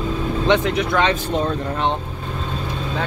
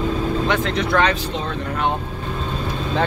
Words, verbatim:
Unless they just drive slower, then I'll